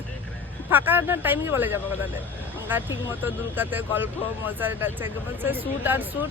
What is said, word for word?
ফাঁকা টাইমকে বলে যাবো তাহলে আমরা ঠিক মতো দুর্গাতে গল্প মজা বলছে শ্যুট আর শ্যুট